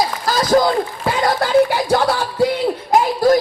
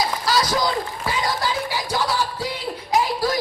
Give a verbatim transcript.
আসুন তেরো তারিখে জবাব দিন এই দুই